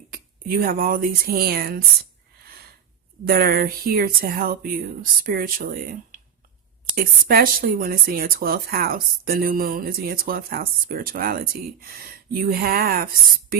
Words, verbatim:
you have all these hands that are here to help you spiritually, especially when it's in your twelfth house. The new moon is in your twelfth house of spirituality. You have spirit